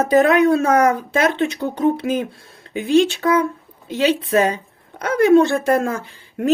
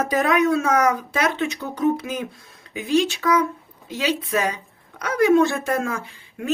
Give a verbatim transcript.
Натираю на терточку крупні вічка, яйце. А ви можете на